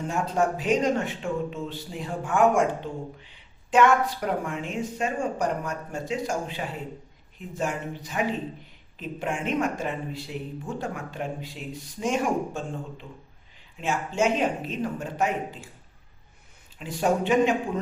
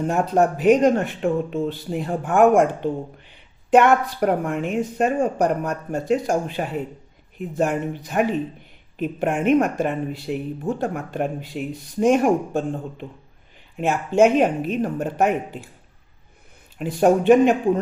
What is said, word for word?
मनातला भेद नष्ट होतो, स्नेहभाव वाढतो. त्याचप्रमाणे सर्व परमात्म्याचेच अंश आहेत ही जाणीव झाली की प्राणीमात्रांविषयी, भूतमात्रांविषयी स्नेह उत्पन्न होतो आणि आपल्याही अंगी नम्रता येते आणि सौजन्यपूर्ण